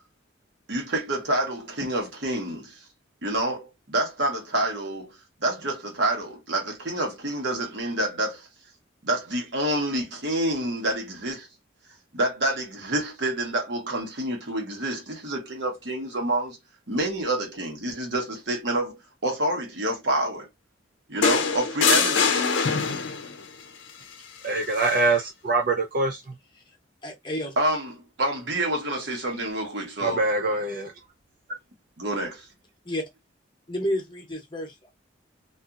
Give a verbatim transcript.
You take the title King of Kings, you know, that's not a title, that's just a title. Like the King of Kings doesn't mean that that's, that's the only king that exists, that, that existed and that will continue to exist. This is a King of Kings amongst many other kings. This is just a statement of authority, of power, you know, of preeminence. Hey, can I ask Robert a question? Hey, um, um, B A was gonna say something real quick. So, my bad. Go ahead. Go next. Yeah, let me just read this verse.